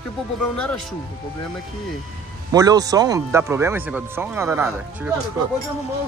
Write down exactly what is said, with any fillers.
Tipo, o problema não era chuva, o problema é que... Molhou o som? Dá problema esse negócio do som ou nada, nada? Deixa eu ver como ficou.